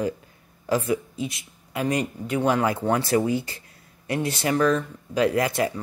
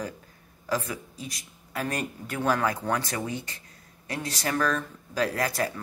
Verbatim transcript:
of each. I mean, do one like once a week in December, but that's at